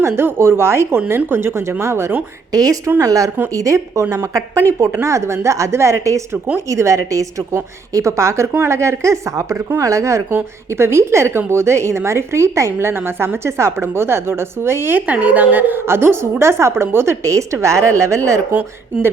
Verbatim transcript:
வந்து ஒரு வாய்க்கு ஒன்றுன்னு கொஞ்சம் கொஞ்சமாக வரும். டேஸ்ட்டும் நல்லாயிருக்கும். இதே நம்ம கட் பண்ணி போட்டோன்னா அது வந்து அது வேறு டேஸ்ட் இருக்கும், இது வேறு டேஸ்ட் இருக்கும். இப்போ பார்க்குறக்கும் அழகாக இருக்குது, சாப்பிட்றதுக்கும் அழகாக இருக்கும். இப்போ வீட்டில் இருக்கும்போது இந்த மாதிரி ஃப்ரீ டைமில் நம்ம சமைச்சு சாப்பிடும்போது அதோட சுவையே தனிதாங்க. அதுவும் சூடாக சாப்பிடும்போது டேஸ்ட் வேறு லெவலில் இருக்கும். இந்த